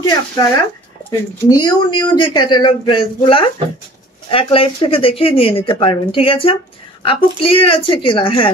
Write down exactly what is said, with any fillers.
আপনারা new new যে catalogue ড্রেসগুলা এক লাইভ থেকে দেখে নিয়ে নিতে পারবেন। ঠিক আছে আপু, ক্লিয়ার আছে কিনা? হ্যাঁ